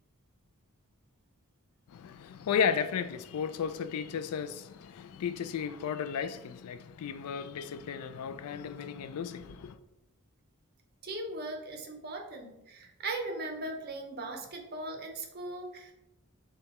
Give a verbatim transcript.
Oh yeah, definitely. Sports also teaches us teaches you important life skills like teamwork, discipline, and how to handle winning and losing. Teamwork is important. I remember playing basketball in school.